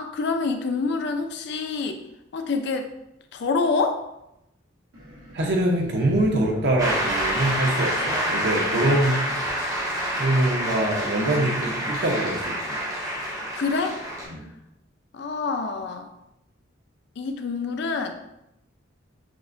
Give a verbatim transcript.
아, 그러면 이 동물은 혹시 어, 되게 더러워? 사실은 동물이 더럽다라고는 할 수 없어요. 근데 그런 부분과 연관이 있- 있다고 볼 수 있어요. 그래? 음. 아, 이 동물은